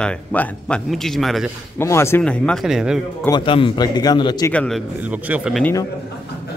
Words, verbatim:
Bueno, bueno, muchísimas gracias. Vamos a hacer unas imágenes, a ver cómo están practicando las chicas el, el boxeo femenino.